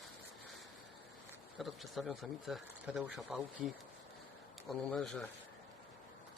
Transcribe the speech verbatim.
Teraz przedstawiam samicę Tadeusza Pałki o numerze